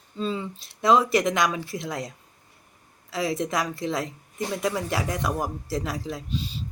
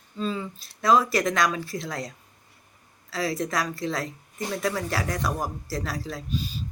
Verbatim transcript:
อืม แล้วเจตนามันคืออะไรอะ? เออ เจตนามันคืออะไร? ที่มัน ถ้ามันอยากได้ สว. เจตนาคืออะไร?